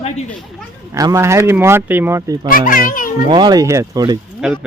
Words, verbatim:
આમાં હારી મોટી મોટી પણ મોળી છે થોડી.